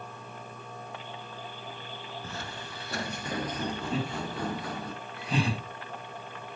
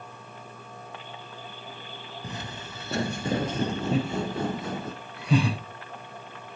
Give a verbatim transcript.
(no speech)